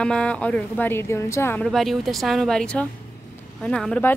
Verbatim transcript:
आमा अरूहरूको बारी हेर्दै हुनुहुन्छ। हाम्रो बारी उता सानो बारी छ हैन, हाम्रो बारी